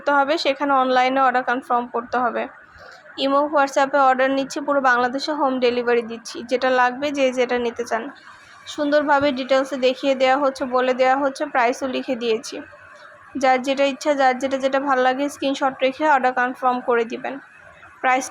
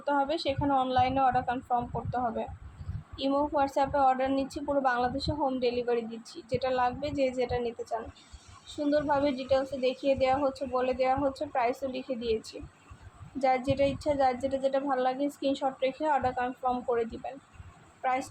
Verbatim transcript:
করতে হবে, সেখানে অনলাইনে অর্ডার কনফার্ম করতে হবে। ইমো হোয়াটসঅ্যাপে অর্ডার নিচ্ছি, পুরো বাংলাদেশে হোম ডেলিভারি দিচ্ছি, যেটা লাগবে যে যেটা নিতে চান সুন্দরভাবে ডিটেলসে দেখিয়ে দেওয়া হচ্ছে, বলে দেওয়া হচ্ছে, প্রাইসও লিখে দিয়েছি। যার যেটা ইচ্ছা, যার যেটা যেটা ভালো লাগে স্ক্রিনশট রেখে অর্ডার কনফার্ম করে দিবেন। প্রাইস